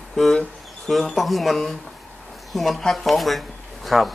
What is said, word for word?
คือคือต้องให้มันให้มันพักท้องเลยครับ